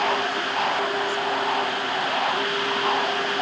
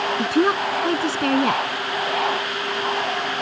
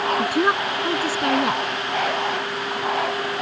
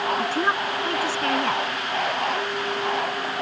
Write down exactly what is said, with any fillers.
You cannot hold this guy up.